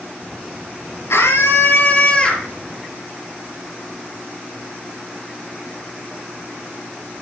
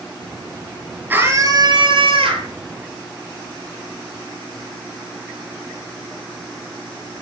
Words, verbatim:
(no speech)